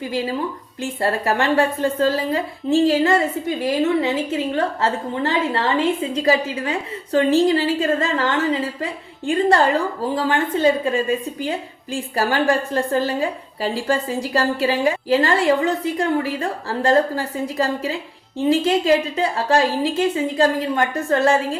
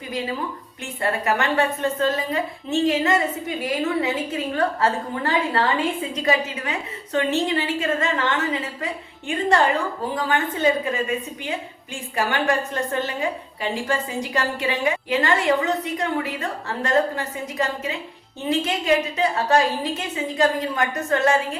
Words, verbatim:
Recipe வேணுமோ please அதை comment பாக்ஸில் சொல்லுங்கள். நீங்கள் என்ன ரெசிபி வேணும்னு நினைக்கிறீங்களோ அதுக்கு முன்னாடி நானே செஞ்சு காட்டிடுவேன். ஸோ நீங்கள் நினைக்கிறதா நானும் நினைப்பேன். இருந்தாலும் உங்கள் மனசில் இருக்கிற ரெசிபியை ப்ளீஸ் கமெண்ட் பாக்ஸில் சொல்லுங்கள். கண்டிப்பாக செஞ்சு காமிக்கிறேங்க. என்னால் எவ்வளோ சீக்கிரம் முடியுதோ அந்த அளவுக்கு நான் செஞ்சு காமிக்கிறேன். இன்றைக்கே கேட்டுட்டு அக்கா இன்றைக்கே செஞ்சு காமிங்கன்னு மட்டும் சொல்லாதீங்க.